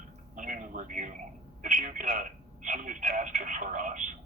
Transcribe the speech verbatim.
new review. If you could uh, some of these tasks are for us.